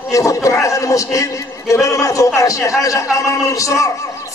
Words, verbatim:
يفتحوها المشكل قبل ما توقع شي حاجه امام المشروع.